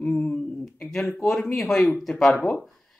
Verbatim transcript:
একজন কর্মী হয়ে উঠতে পারবো